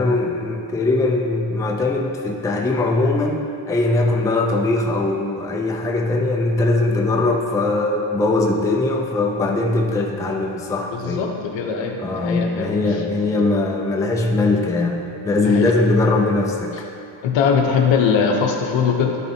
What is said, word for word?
تقريبا معتمد في التعليم عموما، ايا يكن بقى طبيخ او اي حاجة تانية، ان انت لازم تجرب فتبوظ الدنيا فبعدين تبدأ تتعلم الصح فيه. بالظبط كده، ايوه دي اه حقيقة فعلا. هي هي ما ملهاش ملك يعني، دي لازم لازم حقيقة. تجرب بنفسك. انت بقى بتحب الفاست فود وكده؟